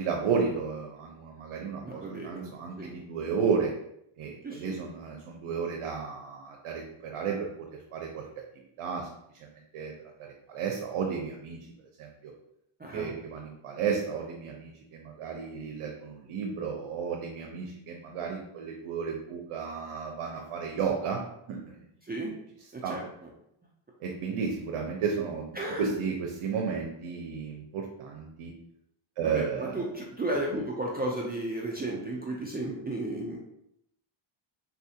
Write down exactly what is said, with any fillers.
i lavori dove hanno magari una Ho pausa capito. pranzo anche di due ore e Sì, quelle sì. son son due ore da da recuperare per poter fare qualche attività, semplicemente per andare in palestra. Ho dei miei amici per esempio che Ah-ah. che vanno in palestra, ho dei miei amici che magari leggono un libro, ho dei miei amici che magari in quelle due ore buca vanno a fare yoga, Sì, ci eh sta. certo. E quindi sicuramente sono tutti questi questi momenti importanti, Vabbè, ma tu ehm c tu hai avuto qualcosa di recente in cui ti senti